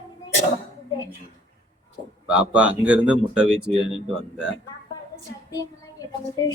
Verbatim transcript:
பாப்பா அங்க இருந்து முட்டை வீச்சு வேணும்ட்டு வந்தேன்.